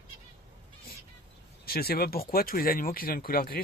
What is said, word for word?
Je ne sais pas pourquoi tous les animaux qui ont une couleur grise